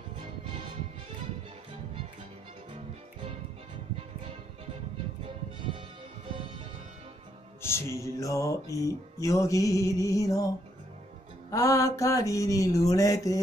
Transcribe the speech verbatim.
白い夜霧の明かりに濡れて